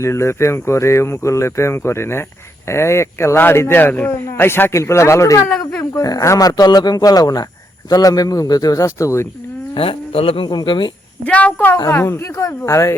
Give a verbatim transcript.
লিলে প্রেম করে উম করলে প্রেম করে না একটা লাড়ি দেওয়া ভাই শাকিল পেলা ভালো আমার তল্লা প্রেম করলাম না তল্লা প্রেম কম তুই স্বাস্থ্য বই হ্যাঁ তল্লা প্রেম কম কমি যাও কি করবো আরে